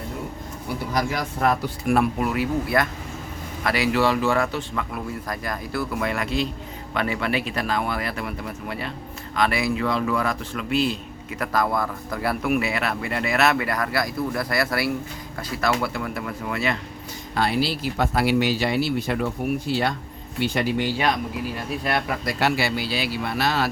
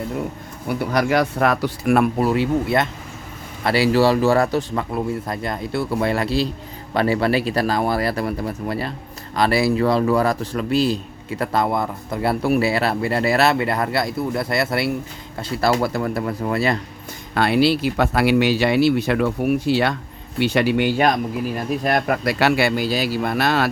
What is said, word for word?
Untuk harga seratus enam puluh ribu ya. Ada yang jual dua ratus, maklumin saja. Itu kembali lagi pandai-pandai kita nawar ya teman-teman semuanya. Ada yang jual dua ratus lebih, kita tawar, tergantung daerah. Beda daerah beda harga, itu udah saya sering kasih tahu buat teman-teman semuanya. Nah, ini kipas angin meja ini bisa dua fungsi ya. Bisa di meja begini, nanti saya praktekkan kayak mejanya gimana.